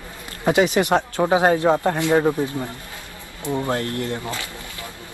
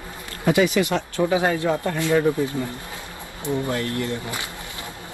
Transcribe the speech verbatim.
अच्छा, इससे छोटा साइज जो आता है हंड्रेड रुपीज़ में। ओ भाई ये देखो,